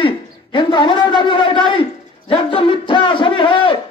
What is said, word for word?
কিন্তু আমাদের দাবি হলো এটাই যে একজন মিথ্যা আসামি হয়ে